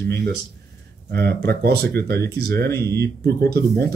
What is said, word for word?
emendas uh, para qual secretaria quiserem, e por conta do bom